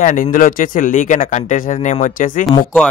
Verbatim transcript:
and ఇందులో వచ్చేసి leak అయిన కంటెస్టెంట్ నేమ్ వచ్చేసి ముక్కో